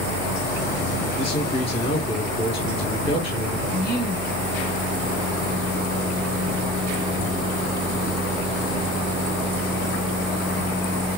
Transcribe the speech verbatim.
This increase in output, of course, means a reduction in U.